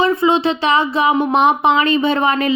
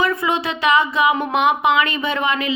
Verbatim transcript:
overflow થતા ગામમાં પાણી ભરવાને